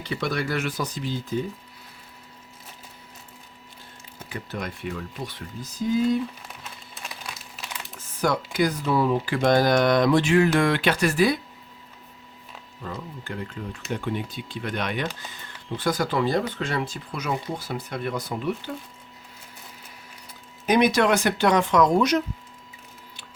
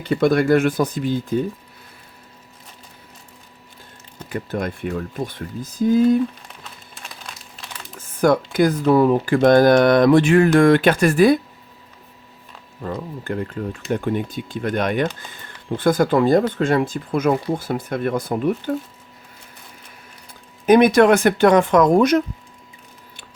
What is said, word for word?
qu'il n'y ait pas de réglage de sensibilité. Le capteur F E O L pour celui-ci. Ça, qu'est-ce donc, donc ben, un module de carte S D. Voilà, donc avec le, toute la connectique qui va derrière. Donc ça, ça tombe bien parce que j'ai un petit projet en cours, ça me servira sans doute. Émetteur récepteur infrarouge.